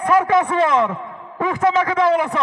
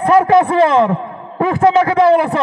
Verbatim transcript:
Sarkasvar, puxta makadavola